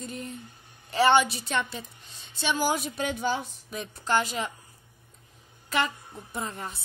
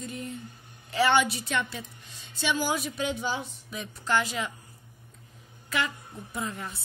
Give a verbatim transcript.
Ела джи ти ей пет. Сега може пред вас да ви покажа как го правя аз.